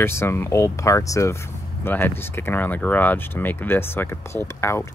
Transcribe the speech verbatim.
There's some old parts of that I had just kicking around the garage to make this so I could pulp out